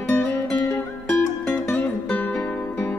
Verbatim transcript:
(no speech)